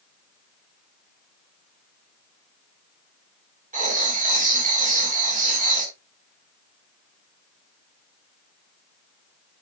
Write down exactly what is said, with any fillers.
(no speech)